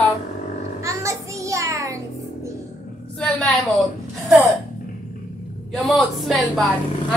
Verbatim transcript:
I'm a yarn. Smell my mouth. Your mouth smells bad.